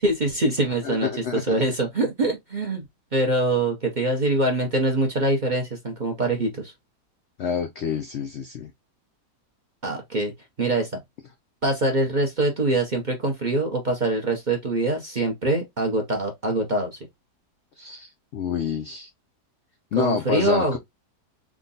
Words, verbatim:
Sí, sí, sí, sí, me suena chistoso eso. Pero, ¿qué te iba a decir? Igualmente no es mucha la diferencia, están como parejitos. Ah, ok, sí, sí, sí. Ah, ok, mira esta. ¿Pasar el resto de tu vida siempre con frío o pasar el resto de tu vida siempre agotado? Agotado, sí. Uy. ¿Con No, frío? pasar, co-